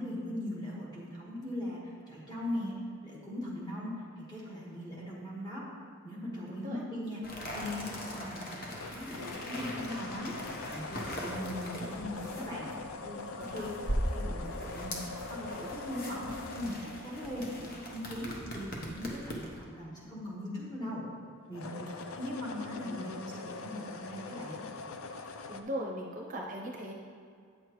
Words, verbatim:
được với nhiều lễ hội truyền thống như là chọi trâu nè, lễ cúng thần nông hay các là nghi lễ đầu năm đó. Nếu mà trâu quen hết đi nha. Các bạn thì sẽ không còn như trước nữa đâu. Nhưng mà đúng rồi, mình cũng cảm thấy như thế.